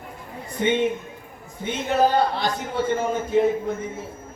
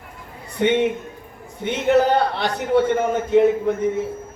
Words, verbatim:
ಶ್ರೀ ಶ್ರೀಗಳ ಆಶೀರ್ವಚನವನ್ನು ಕೇಳಿಕ್ ಬಂದಿರಿ.